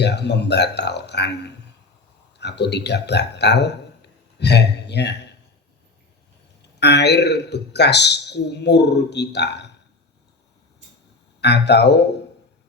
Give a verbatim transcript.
tidak membatalkan atau tidak batal, hanya air bekas kumur kita atau